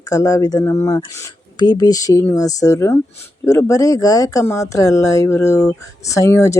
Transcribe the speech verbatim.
ಕಲಾವಿದ ನಮ್ಮ P B Srinivas ಅವರು. ಇವರು ಬರೀ ಗಾಯಕ ಮಾತ್ರ ಅಲ್ಲ, ಇವರು ಸಂಯೋಜಕ